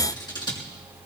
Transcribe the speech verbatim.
(no speech)